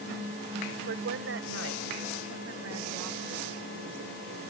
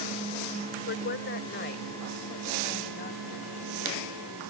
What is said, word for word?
For Gwen that night.